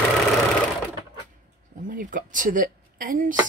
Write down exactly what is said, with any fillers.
And when you've got to the ends,